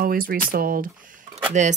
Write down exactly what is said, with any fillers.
always resold this